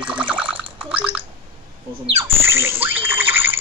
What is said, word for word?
放松。